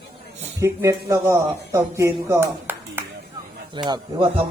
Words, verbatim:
พริกเม็ดแล้วก็เต้าจีนก็นะครับหรือว่าทำ